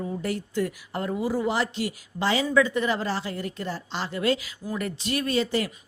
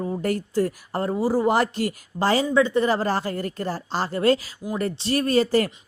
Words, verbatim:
உடைத்து அவர் உருவாக்கி பயன்படுத்துகிறவராக இருக்கிறார். ஆகவே உங்களுடைய ஜீவியத்தை